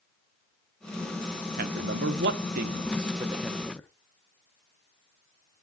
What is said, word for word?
Can't remember what thing, said the head waiter.